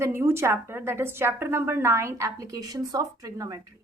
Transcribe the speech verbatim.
the new chapter, that is chapter number nine, applications of trigonometry.